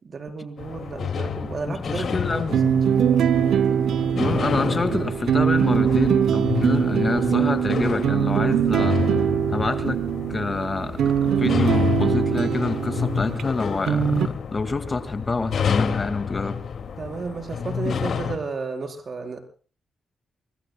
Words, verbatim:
دراجون بول، لا دراجون انا مش لعبت دراجون مشكلة بول بس. آه، أنا أنشارتد قفلتها بين مرتين أو كده، هي الصراحة هتعجبك يعني. لو عايز هبعتلك آه، فيديو بسيط ليها كده القصة بتاعتها، لو ع- لو شفته هتحبها وهتكملها يعني وتجربها. تمام ماشي، أنا سمعت ان هي فيها كذا نسخة.